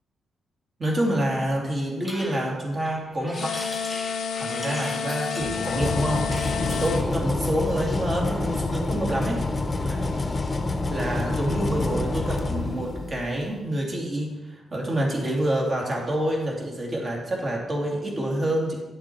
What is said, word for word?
Nói chung là thì đương nhiên là chúng ta có một khoảng khoảng thời gian là chúng ta tự trải nghiệm, đúng không? Thì tôi cũng gặp một số người nhưng mà một số người không hợp lắm ấy. Đấy. Là giống như vừa rồi tôi gặp một cái người chị, nói chung là chị đấy vừa vào chào tôi, giờ chị giới thiệu là chắc là tôi ít tuổi hơn chị